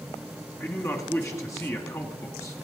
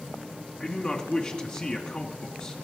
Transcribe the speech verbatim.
I do not wish to see a count books.